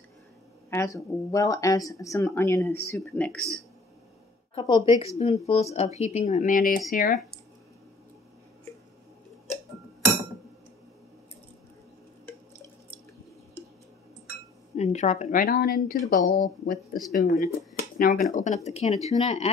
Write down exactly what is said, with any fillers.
as well as some onion soup mix. A couple of big spoonfuls of heaping mayonnaise here. And drop it right on into the bowl with the spoon. Now we're going to open up the can of tuna.